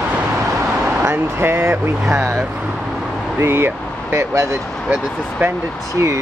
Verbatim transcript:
And here we have the bit where the where the suspended tube